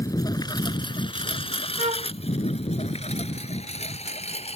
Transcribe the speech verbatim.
(no speech)